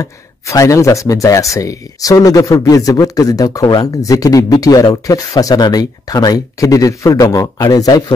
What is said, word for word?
final जाजमेन्ट जायासै स' लोगोफोर बियो जोबोद गोजोनथाव खौरां जेखिनि बिटिआर आव टेट पास जानानै थानाय केन्डिडेटफोर दङ आरो जायफोर